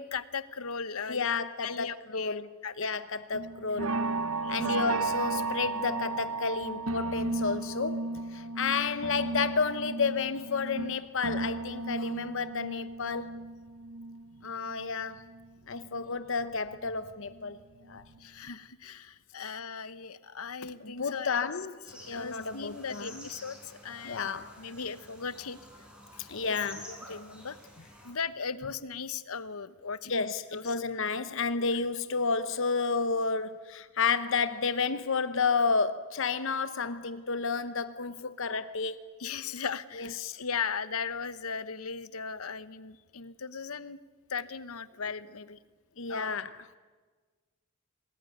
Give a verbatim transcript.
Kathak role. Uh, Yeah, Kathakali Kathak affair. role. Kathak. Yeah, Kathak role. And he Yes. also spread the Kathakali importance also. And like that only they went for a Nepal. I think I remember the Nepal. Uh, yeah, I forgot the capital of Nepal. Yeah. Uh, yeah, I think so. Bhutan. I've, Yeah, I've not a seen that Bhutan. episodes and Yeah, maybe I forgot it. Yeah, yeah. I remember. But it was nice uh, watching Yes, it those. was a nice, and they used to also have that they went for the China or something to learn the kung fu karate. Yes, uh, Yes, yeah, that was uh, released. Uh, I mean, in two thousand thirteen or twelve, maybe. Uh, yeah,